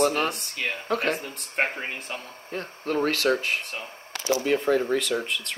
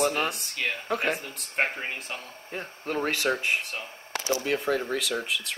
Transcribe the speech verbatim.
whatnot? Is, yeah. Okay. That's, that's factoring in someone. Yeah, a little research. So. Don't be afraid of research. It's